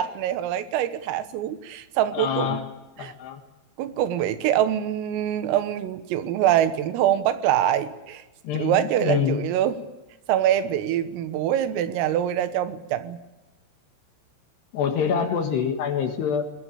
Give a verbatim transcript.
này hoặc lấy cây cái thả xuống, xong cuối cùng Ờ, ờ, ờ. cuối cùng bị cái ông ông trưởng làng trưởng thôn bắt lại, Ừ, chửi quá trời là ừ. chửi luôn, xong em bị bố em về nhà lôi ra cho một trận. Ồ thế đã thua gì anh ngày xưa